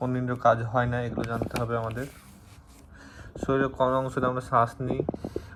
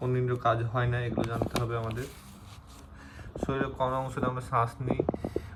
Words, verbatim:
কোনদিনও কাজ হয় না, এগুলো জানতে হবে আমাদের। শরীরের কোন অংশে আমরা শ্বাস নিই,